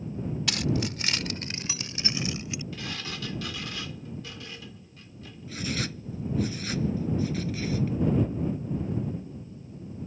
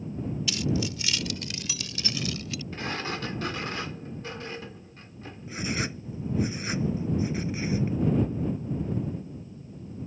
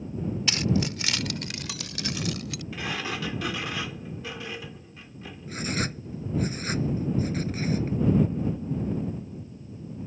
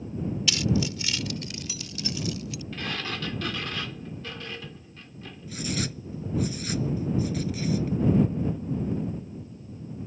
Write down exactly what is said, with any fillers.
(no speech)